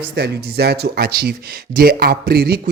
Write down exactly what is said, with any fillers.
lifestyle you desire to achieve, there are prerequisites